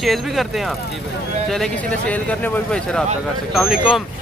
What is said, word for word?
Chase भी करते हैं आप? चले किसी ने सेल करने वो भी भाई से रब्ता कर सकते हैं। अस्सलाम वालेकुम।